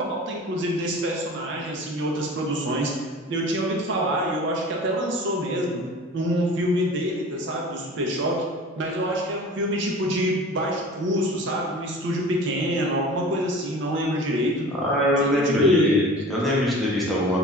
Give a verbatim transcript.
Falta, inclusive, desse personagem assim, em outras produções. Eu tinha ouvido falar, e eu acho que até lançou mesmo, um filme dele, sabe, do Super Choque, mas eu acho que era um filme tipo de baixo custo, sabe, um estúdio pequeno, alguma coisa assim, não lembro direito. Ah, eu lembrei, eu lembro de ter visto alguma